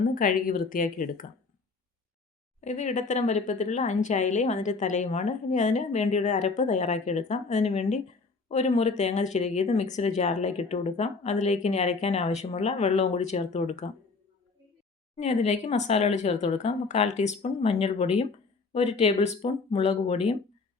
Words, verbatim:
ഒന്ന് കഴുകി വൃത്തിയാക്കി എടുക്കാം. ഇത് ഇടത്തരം വലുപ്പത്തിലുള്ള അഞ്ച് അയിലയും അതിൻ്റെ തലയുമാണ്. ഇനി അതിന് വേണ്ടിയുള്ള അരപ്പ് തയ്യാറാക്കിയെടുക്കാം. അതിന് വേണ്ടി ഒരു മുറി തേങ്ങ ചിരകിയത് മിക്സിയുടെ ജാറിലേക്ക് ഇട്ട് കൊടുക്കാം. അതിലേക്ക് ഇനി അരയ്ക്കാൻ ആവശ്യമുള്ള വെള്ളവും കൂടി ചേർത്ത് കൊടുക്കാം. ഇനി അതിലേക്ക് മസാലകൾ ചേർത്ത് കൊടുക്കാം. കാൽ ടീസ്പൂൺ മഞ്ഞൾപ്പൊടിയും ഒരു ടേബിൾ സ്പൂൺ മുളക് പൊടിയും